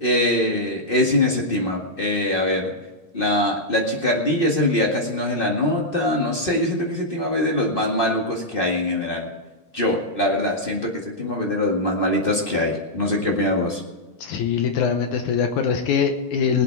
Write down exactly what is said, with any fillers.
Eh, es sin ese tema. Eh, a ver, la, la chicardilla, esa habilidad casi no se la nota. No sé, yo siento que ese team es de los más malucos que hay en general. Yo, la verdad, siento que ese team es de los más malitos que hay. No sé qué opinas vos. Sí, literalmente estoy de acuerdo. Es que el